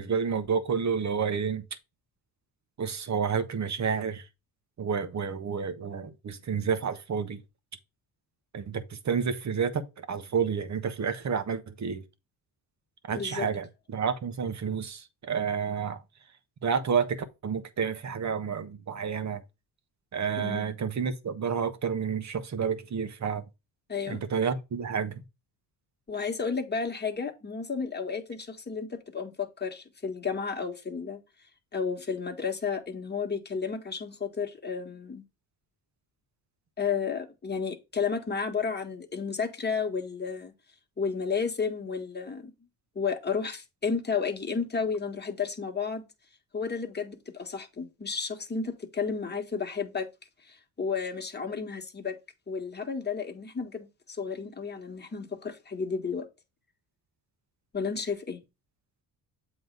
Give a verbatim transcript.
بالنسبة لي الموضوع كله اللي هو ايه، بص هو هلك مشاعر و... و... و... و... واستنزاف على الفاضي. انت بتستنزف في ذاتك على الفاضي، يعني انت في الاخر عملت ايه؟ ما عملتش بالظبط. حاجة، ضيعت مثلا فلوس، آه... ضيعت وقت كان ممكن تعمل في حاجة م- معينة. آه... مم. كان في ناس تقدرها أكتر من الشخص ده بكتير، ايوه. فأنت ضيعت كل حاجة. وعايزه اقول لك بقى على حاجه، معظم الاوقات الشخص اللي انت بتبقى مفكر في الجامعه او في ال... او في المدرسه ان هو بيكلمك عشان خاطر أم، آه، يعني كلامك معاه عباره عن المذاكره وال... والملازم وال... واروح امتى واجي امتى ويلا نروح الدرس مع بعض. هو ده اللي بجد بتبقى صاحبه، مش الشخص اللي انت بتتكلم معاه في بحبك ومش عمري ما هسيبك والهبل ده، لان احنا بجد صغيرين قوي على ان احنا نفكر في الحاجات دي دلوقتي. ولا انت شايف ايه؟